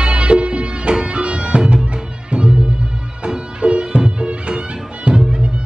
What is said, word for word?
(no speech)